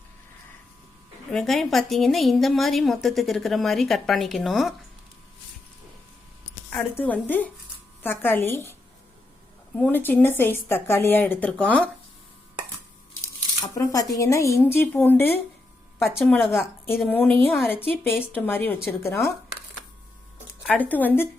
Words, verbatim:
வெங்காயம் பார்த்தீங்கன்னா இந்த மாதிரி மொத்தத்துக்கு இருக்கிற மாதிரி கட் பண்ணிக்கணும். அடுத்து வந்து தக்காளி மூணு சின்ன சைஸ் தக்காளியாக எடுத்திருக்கோம். அப்புறம் பார்த்தீங்கன்னா இஞ்சி பூண்டு பச்சை மிளகா இது மூணையும் அரைச்சி பேஸ்ட் மாதிரி வச்சுருக்கிறோம். அடுத்து வந்து